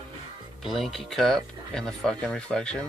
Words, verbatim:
blinky cup in the fucking reflection.